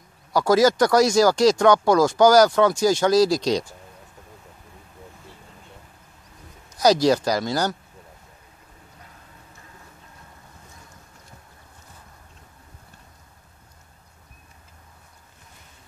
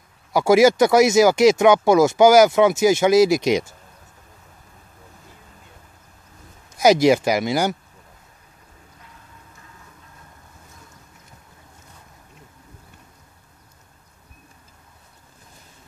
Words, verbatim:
Akkor jöttök a, izé, a két trappolós, Pavel francia és a Lédikét. Egyértelmű, nem?